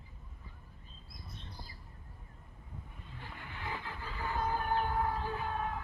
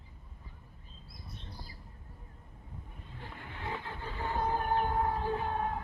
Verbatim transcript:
(no speech)